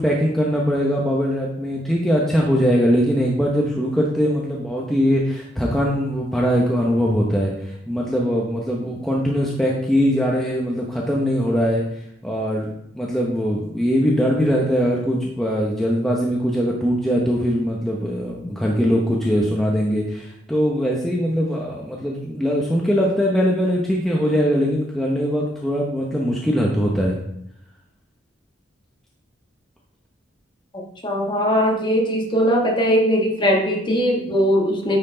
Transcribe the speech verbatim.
Packing करना पड़ेगा bubble wrap में, ठीक है अच्छा हो जाएगा, लेकिन एक बार जब शुरू करते हैं मतलब बहुत ही ये थकान भरा एक अनुभव होता है। मतलब मतलब कॉन्टिन्यूस पैक किए ही जा रहे हैं, मतलब ख़त्म नहीं हो रहा है। और मतलब ये भी डर भी रहता है अगर कुछ अ, जल्दबाजी में कुछ अगर टूट जाए तो फिर मतलब अ, घर के लोग कुछ सुना देंगे। तो वैसे ही मतलब अ, मतलब लग, सुन के लगता है पहले पहले ठीक है हो जाएगा, लेकिन करने वक्त थोड़ा मतलब मुश्किल हद होता है। अच्छा हाँ, ये चीज तो ना पता है, एक मेरी फ्रेंड भी थी वो, उसने